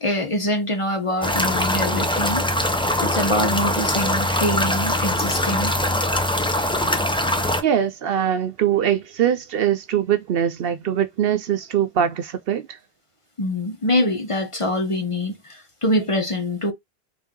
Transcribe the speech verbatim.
i- isn't, you know, about knowing everything. It's about noticing, feeling, existing. Yes, and to exist is to witness, like to witness is to participate. Mm, maybe that's all we need to be present, to